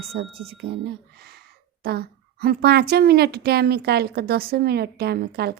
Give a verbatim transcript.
सब चीज़ के ना। तो हम पाँचों मिनट टाइम निकाल कर दसों मिनट टाइम निकाल